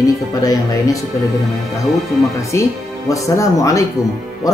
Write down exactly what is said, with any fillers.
ini kepada yang lainnya supaya lebih ramai tahu. Terima kasih. Wassalamualaikum warahmatullahi wabarakatuh.